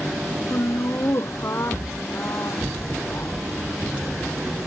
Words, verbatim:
Kullu, Pak.